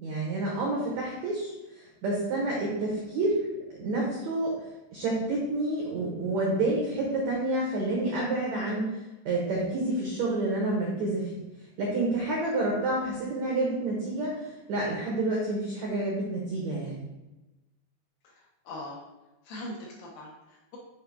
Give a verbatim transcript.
يعني أنا آه ما فتحتش، بس أنا التفكير نَفْسه شتِّتني و وودّاني في حتّة تانية، خلّاني أبعد عن آآ تركيزي في الشغل اللي أنا مركّزة فيه. لكن كحاجة جرّبتها وحسّيت إنها جابت نتيجة، لأ، لحد دلوقتي ما فيش حاجة جابت نتيجة يعني. آه، فهمتِك طبعًا.